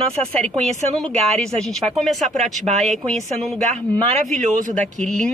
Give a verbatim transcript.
Nossa série Conhecendo Lugares, a gente vai começar por Atibaia e conhecendo um lugar maravilhoso daqui, lindo.